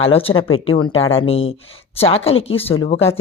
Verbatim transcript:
ఆలోచన పెట్టి ఉంటాడని చాకలికి సులువుగా